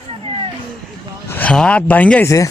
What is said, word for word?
হাত ভাঙ্গি আইছে।